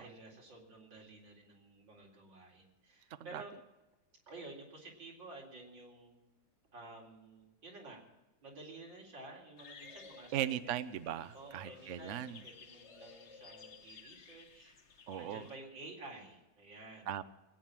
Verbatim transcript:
dahil nga sa sobrang dali na rin ng mga gawain. Pero ayun, yung positibo andiyan yung, um, yun na nga, madali na lang siya, yung mga minsan mga Anytime, 'di ba? oo, Kahit anytime kailan. puwede mo lang siyang i-research, andiyan Oo. pa yung A I, ayan. Tam